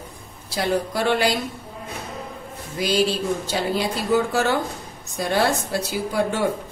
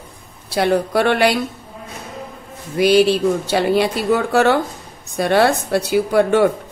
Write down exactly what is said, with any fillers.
ચાલો કરો line, very good. ચાલો અહીંયાથી ગોળ કરો, સરસ. પછી ઉપર ડોટ,